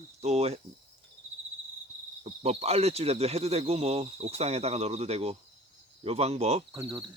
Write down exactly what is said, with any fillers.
또 뭐 빨랫줄에도 해도 되고 뭐 옥상에다가 널어도 되고 요 방법 건조대